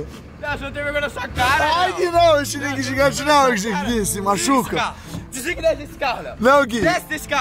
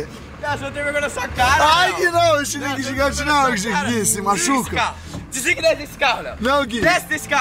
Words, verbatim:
Você não tem vergonha na sua cara, Ai, que não, esse gigante não, Gui, se machuca. Desliga desse carro, Léo. Não, Gui. Desce desse carro.